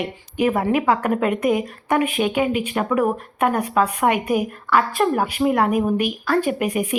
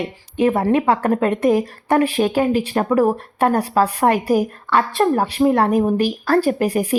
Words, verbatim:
ఇవన్నీ పక్కన పెడితే తను షేక్ హ్యాండ్ ఇచ్చినప్పుడు తన స్పర్శ అయితే అచ్చం లక్ష్మిలానే ఉంది అని చెప్పేసేసి